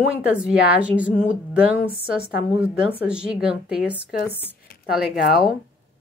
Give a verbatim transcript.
Muitas viagens, mudanças, tá? Mudanças gigantescas, tá legal?